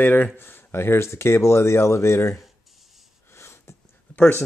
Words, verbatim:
Uh, here's the cable of the elevator. The person